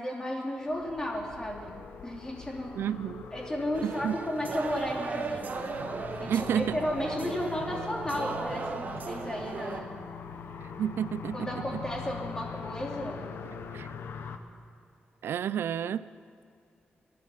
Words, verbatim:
é mais no jornal, sabe? A gente não, uhum. a gente não sabe como é que é morar em Brasília. A gente literalmente no Jornal Nacional aparece vocês aí na... quando acontece alguma coisa. Aham. Uhum.